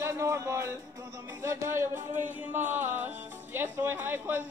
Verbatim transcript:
normal. The guy was doing mass. Yes, so I